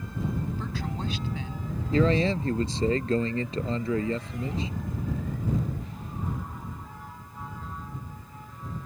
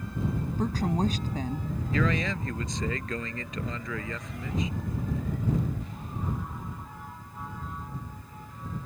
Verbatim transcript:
Bertram wished then. Here I am, he would say, going into Andrei Yefimych.